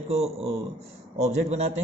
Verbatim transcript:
को ऑब्जेक्ट बनाते हैं